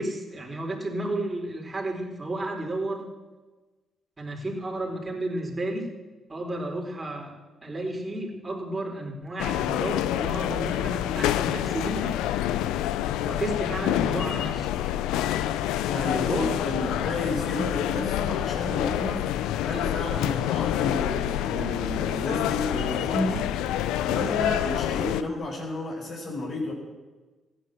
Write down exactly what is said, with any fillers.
بس يعني هو جت في دماغه ال- الحاجة دي، فهو قعد يدور انا فين اقرب مكان بالنسبة لي اقدر اروح أ- الاقي فيه اكبر انواع البهارات اللي اقدر ان انا احمي نفسي بيها وتستي اعمل الموضوع على نفسي. جنبه عشان هو اساسا مريض.